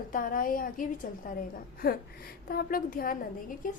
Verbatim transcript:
चलता रहा है, आगे भी चलता रहेगा। तो आप लोग ध्यान ना देंगे कि